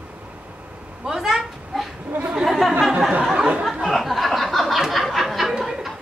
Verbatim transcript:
What was that?